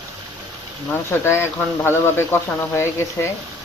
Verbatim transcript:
মাংসটা এখন ভালোভাবে কষানো হয়ে গেছে।